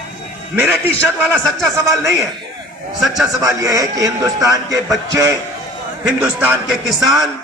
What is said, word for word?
मेरे T shirt वाला सच्चा सवाल नहीं है। सच्चा सवाल यह है कि हिंदुस्तान के बच्चे, हिंदुस्तान के किसान